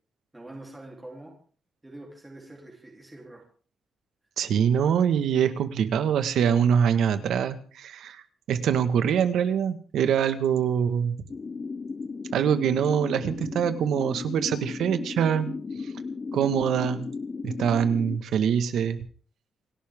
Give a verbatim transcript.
Nomás no saben cómo. Yo digo que se debe ser difícil, bro. Sí, ¿no? Y es complicado. Hace unos años atrás esto no ocurría en realidad. Era algo, algo que no, la gente estaba como súper satisfecha, cómoda, estaban felices.